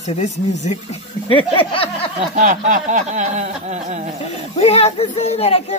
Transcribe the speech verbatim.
This music. We have to say that. I can't